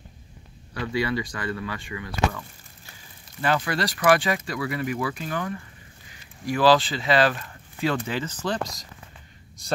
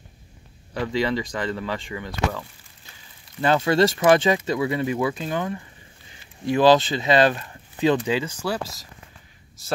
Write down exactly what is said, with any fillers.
of the underside of the mushroom as well. Now for this project that we're going to be working on, you all should have field data slips